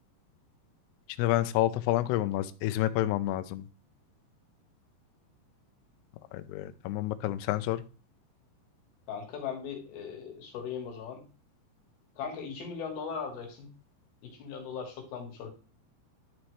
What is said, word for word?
İçine ben salata falan koymam lazım. Ezme koymam lazım. Vay be. Tamam bakalım sen sor. Kanka ben bir e, sorayım o zaman. Kanka iki milyon dolar alacaksın. iki milyon dolar çok lan bu soru.